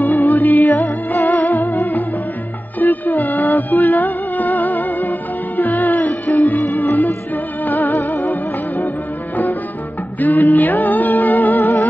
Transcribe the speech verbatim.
Surya suka pula bercumbu mesra dunia.